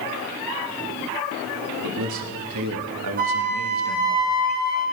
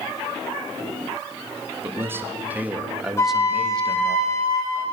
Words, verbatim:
But listen, Taylor, I was amazed and